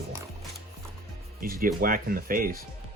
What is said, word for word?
You just get whacked in the face.